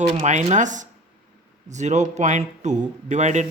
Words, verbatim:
four minus zero point two divided